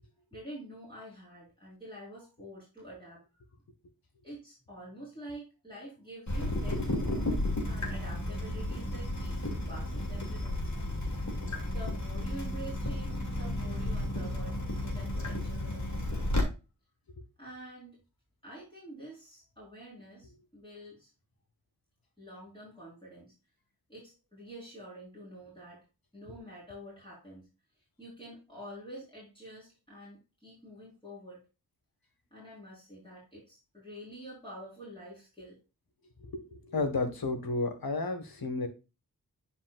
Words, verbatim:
Didn't know I had until I was forced to adapt. It's almost like life gives you textbooks, and adaptability is the key to passing them with excellence. The more you embrace change, the more you uncover hidden potential within yourself. And I think this awareness builds long term confidence. It's reassuring to know that no matter what happens, you can always adjust and keep moving forward. And I must say that it's really a powerful life skill. Uh, that's so true. I have seen like